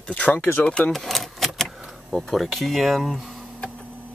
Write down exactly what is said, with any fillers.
The trunk is open. We'll put a key in.